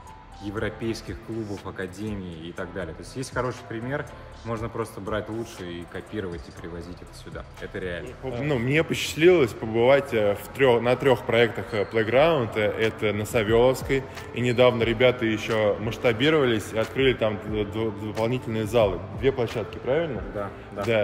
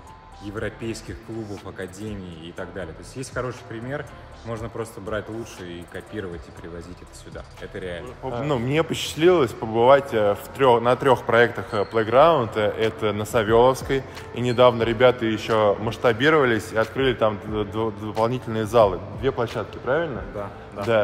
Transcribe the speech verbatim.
европейских клубов, академий и так далее. То есть есть хороший пример, можно просто брать лучше и копировать и привозить это сюда. Это реально. Ну, мне посчастливилось побывать в трех, на трех проектах Playground. Это на Савеловской. И недавно ребята еще масштабировались и открыли там дополнительные залы. Две площадки, правильно? Да. да. да.